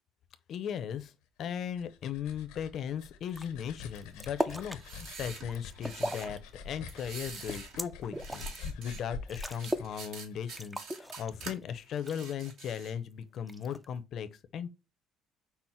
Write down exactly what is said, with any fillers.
Yes, and impotence is natural, but you know, patience teach depth and career build too quickly without a strong foundations. Often struggle when challenge become more complex and